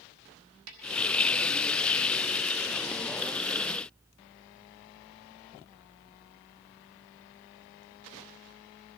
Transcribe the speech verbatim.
(no speech)